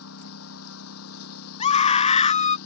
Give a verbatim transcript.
(no speech)